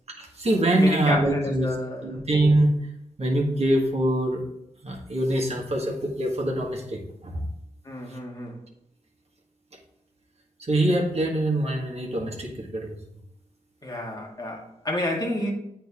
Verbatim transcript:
See, when Many uh, cameras in the thing when you play for uh, your nation, first you have to play for the domestic. mm-hmm. So he have played in one any domestic cricket also. Yeah, yeah. I mean, I think he